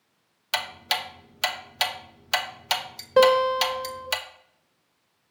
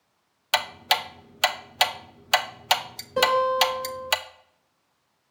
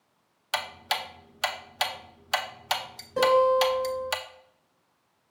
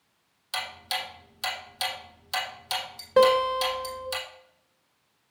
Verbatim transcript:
(no speech)